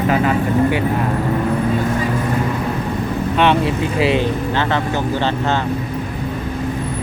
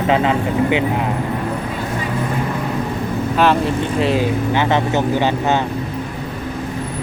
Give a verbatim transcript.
ด้านนั้นก็จะเป็นอ่าห้าง เอ็ม พี เค นะท่านผู้ชมอยู่ด้านข้าง